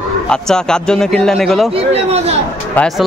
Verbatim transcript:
আচ্ছা, কার জন্য কিনলেন এগুলো? ভাই